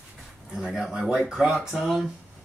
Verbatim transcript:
And I got my white Crocs on.